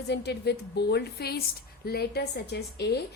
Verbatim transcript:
represented with bold-faced letters such as A,